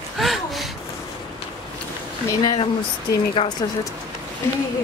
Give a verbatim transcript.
nii, need on mu tiimikaaslased.